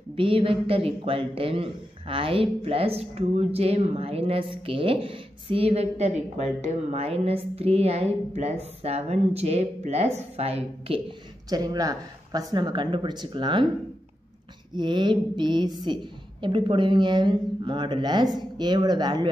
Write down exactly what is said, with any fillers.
B vector equal to I plus two j minus k, C vector equal to minus three i plus seven j plus five k. சரிங்களா? First நம்ம கண்டுபிடிச்சுக்கலாம். A B C எப்படி போடுவீங்க? Modulus A ஓட value